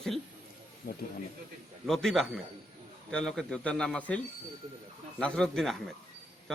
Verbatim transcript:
লতিফ আহমেদ, তেওঁলোকৰ দেউতাৰ নাম আছিল নাছৰুদ্দিন আহমেদ।